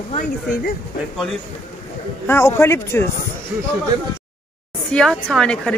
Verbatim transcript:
Hangisiydi? Ekolip. Ha, okaliptüs. Şu şu değil mi? Siyah tane